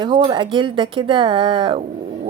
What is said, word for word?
هو بقى جلدة كده